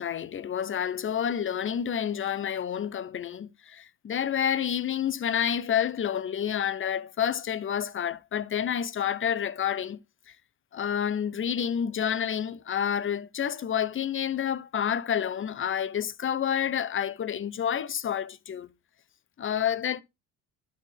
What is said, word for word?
Right. It was also learning to enjoy my own company. There were evenings when I felt lonely, and at first it was hard, but then I started recording and reading, journaling, or just walking in the park alone. I discovered I could enjoy solitude. Uh, that